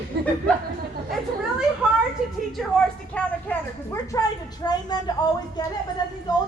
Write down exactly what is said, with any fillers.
It's really hard to teach your horse to counter canter because we're trying to train them to always get it, but as he's old